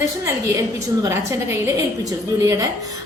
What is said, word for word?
നൽകി ഏൽപ്പിച്ചു എന്ന് പറ അച്ഛന്റെ കയ്യിൽ ഏൽപ്പിച്ചു ജൂലിയയുടെ